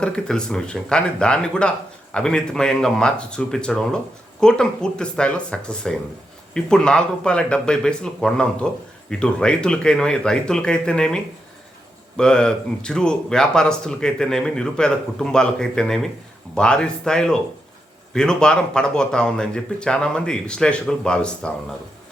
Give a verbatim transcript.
అందరికీ తెలిసిన విషయం. కానీ దాన్ని కూడా అవినీతిమయంగా మార్చి చూపించడంలో కూటమి పూర్తి స్థాయిలో సక్సెస్ అయింది. ఇప్పుడు నాలుగు రూపాయల డెబ్బై పైసలు కొనడంతో ఇటు రైతులకైనా రైతులకైతేనేమి, చిరు వ్యాపారస్తులకైతేనేమి, నిరుపేద కుటుంబాలకైతేనేమి భారీ స్థాయిలో పెనుభారం పడబోతా ఉందని చెప్పి చాలామంది విశ్లేషకులు భావిస్తూ ఉన్నారు.